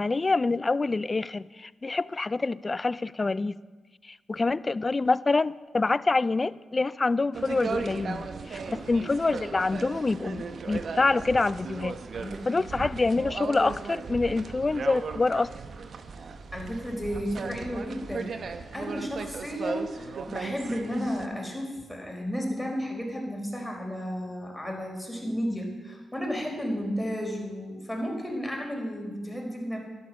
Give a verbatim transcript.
عملية من الأول للآخر، بيحبوا الحاجات اللي بتبقى خلف الكواليس. وكمان تقدري مثلًا تبعتي عينات لناس عندهم خدي followers الجولة في قليلين، الأول بس أوكي. الfollowers اللي عندهم يبقوا بيتفاعلوا كده على الفيديوهات، فدول ساعات بيعملوا شغل أكتر من الinfluencer الكبار أصلًا. على فكرة دي طريقة حلوة For جدًا. dinner, the أنا one place that was شخصيًا closed, the باحب place. إن أنا أشوف الناس بتعمل حاجتها بنفسها على على السوشيال ميديا، وأنا باحب المونتاج و فممكن أعمل الفيديوهات دي بنفسي.